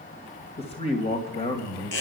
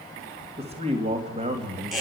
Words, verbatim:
The three walked about in